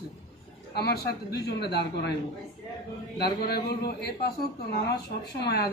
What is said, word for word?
আমার সাথে দুইজনকে দাঁড় করাইব দাঁড় করাই বলবো এই পাঁচ ওয়াক্ত নামাজ সবসময়